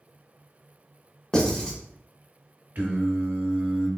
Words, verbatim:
Do